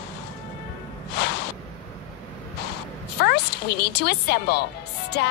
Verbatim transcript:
First, we need to assemble. Stack